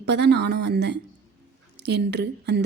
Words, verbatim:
இப்போ தான் நானும் வந்தேன் என்று அந்த